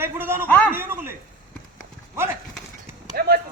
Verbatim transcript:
पुढे जाऊ नको, येऊ नको लय. बोल. ए मस्त